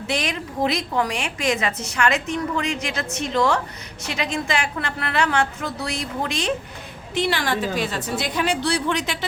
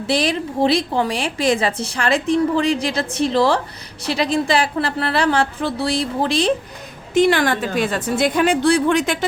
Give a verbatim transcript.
দেড় ভরি কমে পেয়ে যাচ্ছে। সাড়ে তিন ভরির যেটা ছিল সেটা কিন্তু এখন আপনারা মাত্র দুই ভরি তিন আনাতে পেয়ে যাচ্ছেন, যেখানে দুই ভরিতে একটা